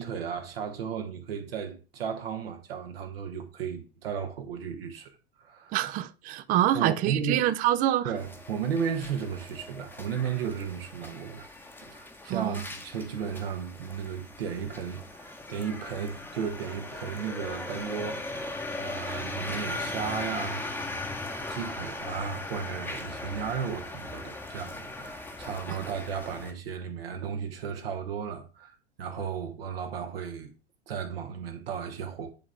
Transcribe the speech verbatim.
腿啊虾之后，你可以再加汤嘛，加完汤之后就可以再让火锅继续去吃。啊，还可以这样操作？对，我们那边是这么去吃的，我们那边就是这么吃芒果的。像哦，就基本上那个点一盆，点一盆就点一盆那个干锅，嗯，虾呀、鸡腿啊，或者是鸭肉什么的，这样差不多大家把那些里面的东西吃的差不多了，然后我老板会再往里面倒一些火